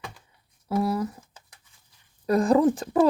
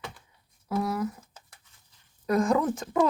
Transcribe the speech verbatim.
ґрунт